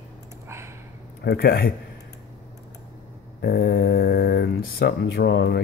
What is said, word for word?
Okay. And something's wrong.